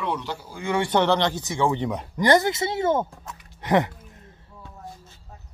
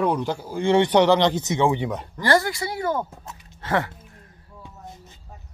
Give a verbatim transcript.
Tak Jurovi chce dám nějaký cík a uvidíme. Nezvyk se nikdo.